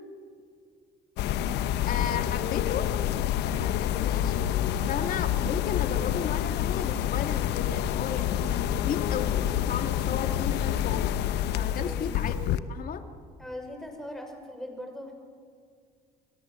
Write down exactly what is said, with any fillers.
آه حبيته فاهمة، ممكن اجربه مرة تانية، بس غير ان هو يعني سويت اوي، طعم الصور فيه كان صعب، فكان سويت عادي فاهمة. اه في تصور اصلا في البيت برضو